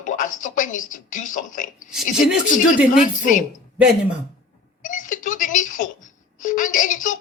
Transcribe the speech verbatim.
but Auntie needs to do something. She, she needs to do the needful. Benny, ma'am. She needs to do the needful. And then it's